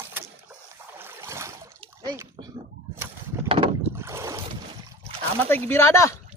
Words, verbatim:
Hey. Namatay gibirada.